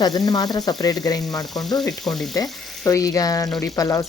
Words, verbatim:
ಅದನ್ನು ಮಾತ್ರ separate grind ಮಾಡಿಕೊಂಡು ಇಟ್ಕೊಂಡಿದ್ದೆ. ಸೊ ಈಗ ನೋಡಿ ಪಲಾವ್